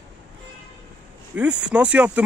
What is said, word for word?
Üf, nasıl yaptım?